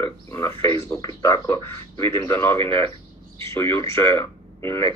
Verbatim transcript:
na Facebook i tako. Vidim da novine su juče